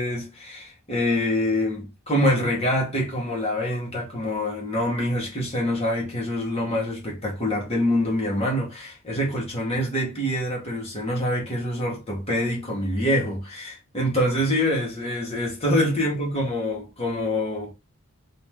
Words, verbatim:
eh, como el regate, como la venta, como no, mijo, es que usted no sabe que eso es lo más espectacular del mundo, mi hermano. Ese colchón es de piedra, pero usted no sabe que eso es ortopédico, mi viejo. Entonces, sí, es, es, es todo el tiempo como, como